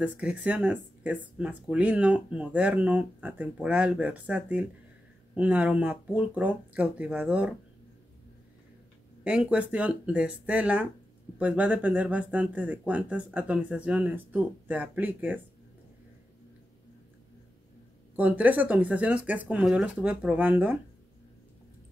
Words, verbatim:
descripciones, que es masculino, moderno, atemporal, versátil, un aroma pulcro, cautivador. En cuestión de estela, pues va a depender bastante de cuántas atomizaciones tú te apliques. Con tres atomizaciones, que es como yo lo estuve probando,